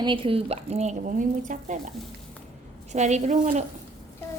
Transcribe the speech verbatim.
อันนี้ถือบัตรแม่กับผมมีมือจับได้บัตรสวัสดีปะลุงกันลูก